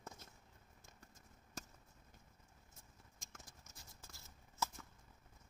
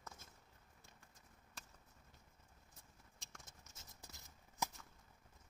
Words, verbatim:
(no speech)